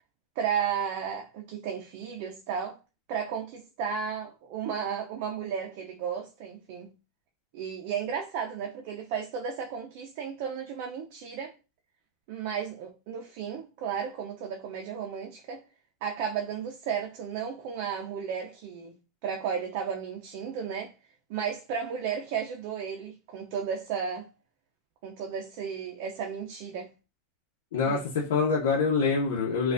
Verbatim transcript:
para que tem filhos, tal, para conquistar uma, uma mulher que ele gosta, enfim. E, e é engraçado, né? Porque ele faz toda essa conquista em torno de uma mentira, mas no no fim, claro, como toda comédia romântica, acaba dando certo, não com a mulher que para qual ele estava mentindo, né? Mas para a mulher que ajudou ele com toda essa com toda esse, essa mentira. Nossa, você falando agora, eu lembro, eu